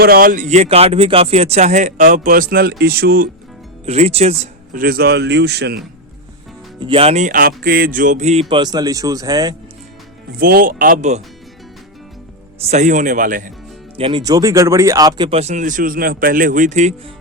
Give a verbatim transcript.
Overall ये card भी काफी अच्छा है। A personal issue reaches resolution, यानी आपके जो भी पर्सनल इश्यूज हैं वो अब सही होने वाले हैं। यानी जो भी गड़बड़ी आपके पर्सनल इश्यूज में पहले हुई थी